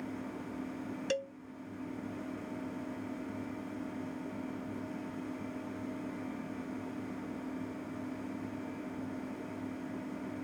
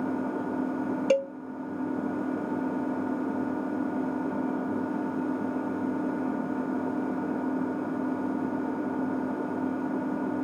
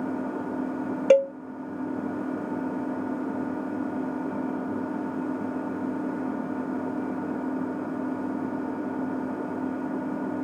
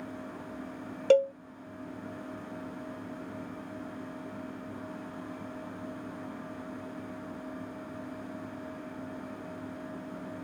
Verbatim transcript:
(no speech)